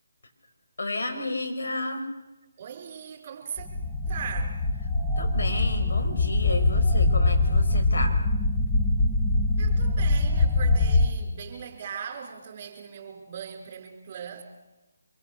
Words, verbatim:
Oi, amiga. Oi, como que você tá? Tô bem, bom dia. E você, como é que você tá? Eu tô bem, acordei bem legal, já tomei aquele meu banho Prêmio Plus.